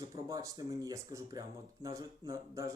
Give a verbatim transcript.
Пробачте мені, я скажу прямо, навіть